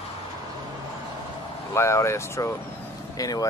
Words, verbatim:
Loud ass truck. Anyway.